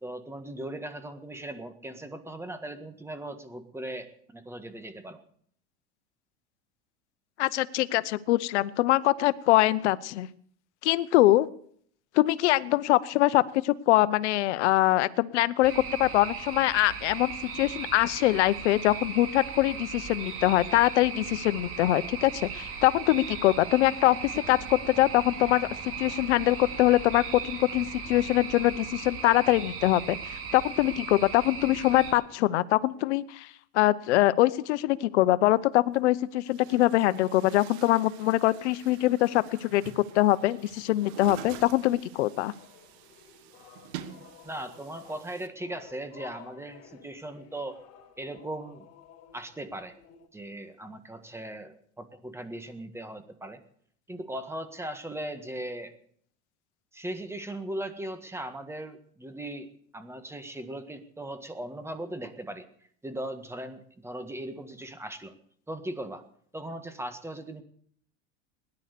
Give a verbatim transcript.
তো তোমার যদি জরুরি কাজ হয় তখন তুমি সেটা ভোট ক্যান্সেল করতে হবে না, তাহলে তুমি কিভাবে হচ্ছে ভোট করে মানে কোথাও যেতে যেতে পারো। আচ্ছা ঠিক আছে, বুঝলাম, তোমার কথায় পয়েন্ট আছে, কিন্তু তুমি কি একদম সবসময় সবকিছু প- মানে আহ, একটা প্ল্যান করে করতে পারবে? অনেক সময় আ- এমন সিচুয়েশন আসে লাইফে যখন হুটহাট করে ডিসিশন নিতে হয়, তাড়াতাড়ি ডিসিশন নিতে হয়, ঠিক আছে? তখন তুমি কি করবা? তুমি একটা অফিসে কাজ করতে যাও, তখন তোমার সিচুয়েশন হ্যান্ডেল করতে হলে তোমার কঠিন কঠিন সিচুয়েশনের জন্য ডিসিশন তাড়াতাড়ি নিতে হবে। তখন তুমি কি করবা? তখন তুমি সময় পাচ্ছ না, তখন তুমি আহ, আহ, ওই সিচুয়েশনে কি করবা বলো তো? তখন তুমি ওই সিচুয়েশনটা কিভাবে হ্যান্ডেল করবা যখন তোমার মত- মনে করো ত্রিশ মিনিটের ভিতর সবকিছু রেডি করতে হবে, ডিসিশন নিতে হবে, তখন তুমি কি করবা? না, তোমার কথা এটা ঠিক আছে যে আমাদের সিচুয়েশন তো এরকম আসতে পারে যে আমাকে হচ্ছে হট- হুটহাট ডিসিশন নিতে হতে পারে। কিন্তু কথা হচ্ছে আসলে যে সেই সিচুয়েশন গুলা কি হচ্ছে আমাদের, যদি আমরা হচ্ছে সেগুলোকে তো হচ্ছে অন্যভাবেও তো দেখতে পারি। যে দ- ধরেন, ধরো যে এরকম সিচুয়েশন আসলো, তখন কি করবা? তখন হচ্ছে ফার্স্টে হচ্ছে তুমি